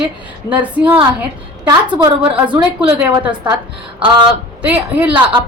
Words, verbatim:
नरसिंह आहेत, त्याचबरोबर अजून एक कुलदैवत असतात ते हे ला